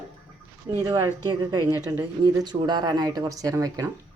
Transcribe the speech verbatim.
ഇനി ഇത് വഴറ്റിയൊക്കെ കഴിഞ്ഞിട്ടുണ്ട്. ഇനി ഇത് ചൂടാറാനായിട്ട് കുറച്ച് നേരം വയ്ക്കണം.